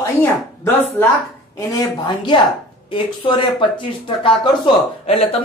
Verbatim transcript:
અહીંયા દસ લાખ એને ભાગ્યા એકસો ને પચીસ ટકા કરશો એટલે